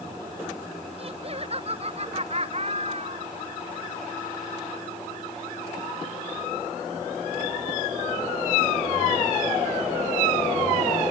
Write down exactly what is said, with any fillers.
(no speech)